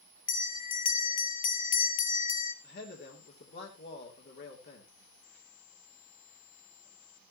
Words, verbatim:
Ahead of them was the black wall of the rail fence.